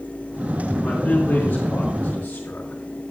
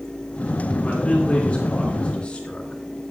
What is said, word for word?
My landlady's clock is just struck.